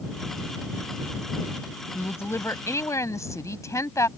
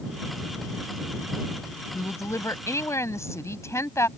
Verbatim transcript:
We will deliver anywhere in the city ten thousand